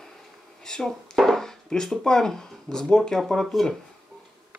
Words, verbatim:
Все. Приступаем к сборке аппаратуры.